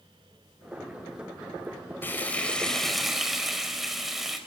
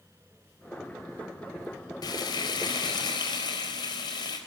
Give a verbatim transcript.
(no speech)